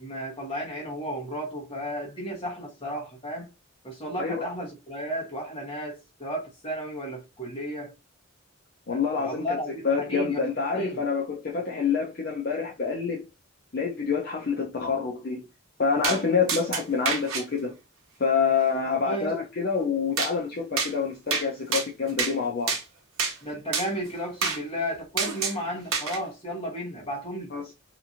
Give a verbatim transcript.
مطلعين عينه هو ومراته، فالدنيا سهله الصراحه، فاهم. بس والله كانت ايوه احلى ذكريات واحلى ناس، سواء في الثانوي ولا في الكليه. والله العظيم والله كانت العظيم ذكريات جامده. حنين انت عارف حنين. انا كنت فاتح اللاب كده امبارح بقلب، لقيت فيديوهات حفله التخرج دي، فانا عارف ان هي اتمسحت من عندك وكده، اه يا فهبعتها اسطى، لك كده وتعالى نشوفها كده ونسترجع الذكريات الجامده دي مع بعض. ده انت جامد كده اقسم بالله. طب كويس ان هم عندك، خلاص يلا بينا ابعتهم لي. خلاص